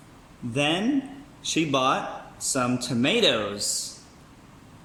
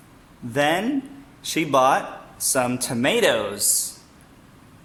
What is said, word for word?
Then she bought some tomatoes.